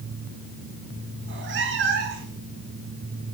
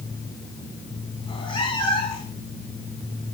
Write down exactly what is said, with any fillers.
(no speech)